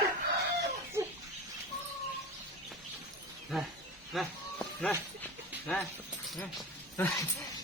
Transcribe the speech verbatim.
Nah, nah, nah, nah, nah.